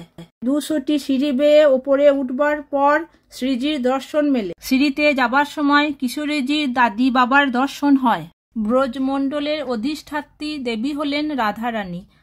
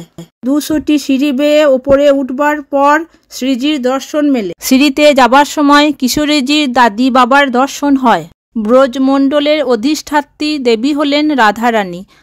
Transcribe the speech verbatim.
দুশোটি সিঁড়ি বেয়ে ওপরে উঠবার পর শ্রীজির দর্শন মেলে। সিঁড়িতে যাবার সময় কিশোরীজির দাদি বাবার দর্শন হয়। ব্রজমণ্ডলের অধিষ্ঠাত্রী দেবী হলেন রাধারানী।